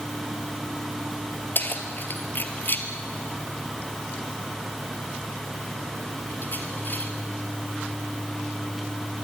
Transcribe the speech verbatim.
(no speech)